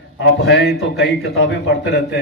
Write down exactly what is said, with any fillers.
आप हैं तो कई किताबें पढ़ते रहते हैं।